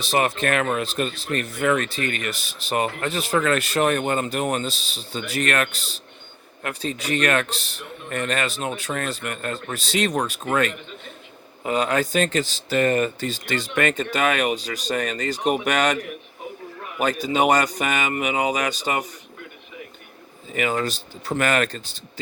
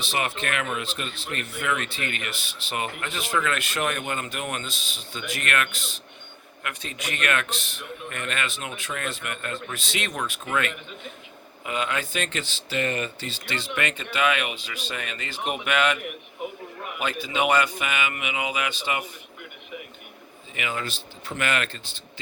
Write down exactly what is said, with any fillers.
Off camera, it's going to be very tedious, so I just figured I'd show you what I'm doing. This is the G X, F T G X, and it has no transmit. Receive works great. Uh, I think it's the these these bank of diodes they're saying these go bad, like the no F M and all that stuff. You know, there's Chromatic. It's